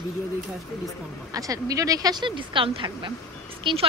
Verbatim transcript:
Video দেখে আসলে discount. আচ্ছা, ভিডিও দেখে আসলে ডিসকাউন্ট থাকবে। স্ক্রিনশট